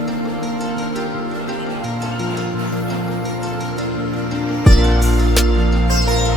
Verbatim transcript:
(no speech)